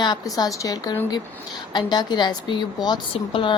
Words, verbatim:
आपके साथ शेयर करूंगी अंडा की रेसिपी। ये बहुत सिंपल और